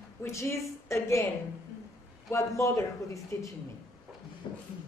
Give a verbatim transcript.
which is, again, what motherhood is teaching me.